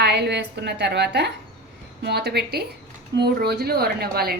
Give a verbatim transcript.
Oil వేసుకున్న తర్వాత మూత పెట్టి మూడు రోజులు ఊరనివ్వాలండి.